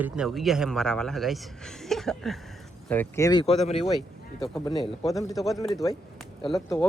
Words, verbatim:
રીતના ઉગ્યા છે મારા વાલા ગાઈસ. હવે કેવી કોથમરી હોય એ તો ખબર નહીં. કોથમરી તો કોથમરી જ હોય, અલગ તો